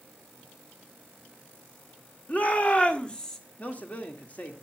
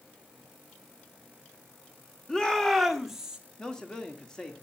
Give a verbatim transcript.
Loose! No civilian could save him.